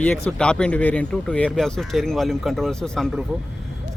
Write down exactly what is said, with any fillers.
ఈ X top end variant, two air bags, steering volume controls, sun roof,